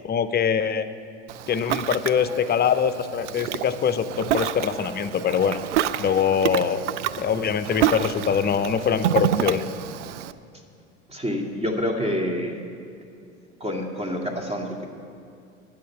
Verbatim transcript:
Supongo que, que en un partido de este calado, de estas características, pues optó por este razonamiento, pero bueno, luego obviamente visto el resultado no, no fue la mejor opción. Sí, yo creo que con, con lo que ha pasado en